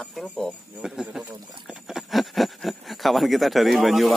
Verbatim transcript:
Kawan kita dari Banyuwangi.